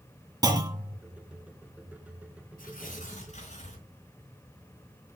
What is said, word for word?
(no speech)